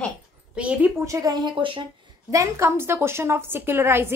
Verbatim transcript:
है, तो ये भी पूछे गए हैं question. Then comes the question of secularisation.